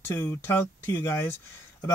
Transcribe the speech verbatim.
to talk to you guys